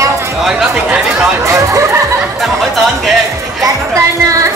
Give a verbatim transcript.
Rồi, đó Thiên Hạ biết rồi. Ta mà hỏi tên kìa. Dạ, tên